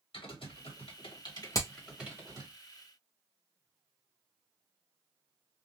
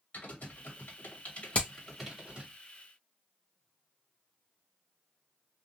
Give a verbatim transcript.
(no speech)